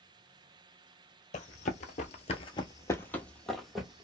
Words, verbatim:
(no speech)